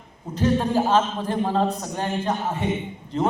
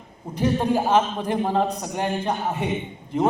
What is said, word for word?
कुठेतरी आतमध्ये मनात सगळ्यांच्या आहे, जीवन